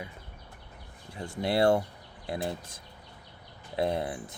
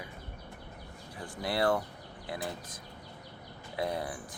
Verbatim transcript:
It has nail in it, and